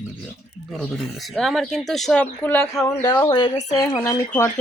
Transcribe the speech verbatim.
আমার কিন্তু সবগুলা খাওয়ান দেওয়া হয়ে গেছে, এখন আমি খড়